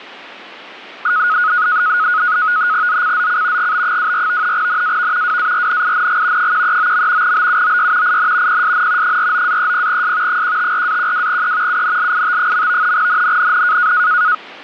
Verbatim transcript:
(no speech)